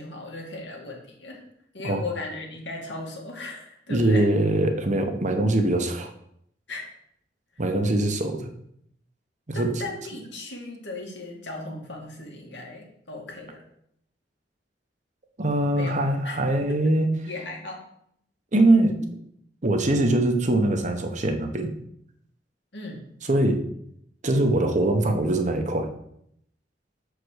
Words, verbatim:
的话，我就可以来问你了，因为我哦，感觉你应该超熟，对不对？也没有买东西比较少，买东西是熟的。可是在在地区的一些交通方式应该 OK 吧？呃，没有，还还也还好。因为我其实就是住那个三重县那边，嗯，所以就是我的活动范围就是那一块。